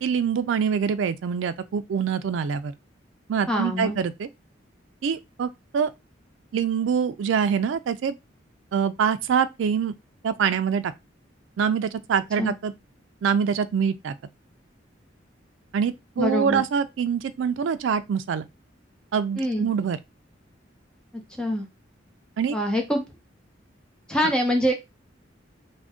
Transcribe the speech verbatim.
की लिंबू पाणी वगैरे प्यायचं म्हणजे आता खूप उन्हातून आल्यावर. मग आता मी हां, काय मग? करते, की फक्त लिंबू जे आहे ना त्याचे अ, पाच सहा थेंब त्या पाण्यामध्ये टाकते. ना मी त्याच्यात साखर अच्छा. टाकत, ना मी त्याच्यात मीठ टाकत. आणि बरोबर. थोडासा किंचित म्हणतो ना चाट मसाला, अगदी हं. चिमूटभर. अच्छा. आणि वाह! हे खूप छान हां. आहे म्हणजे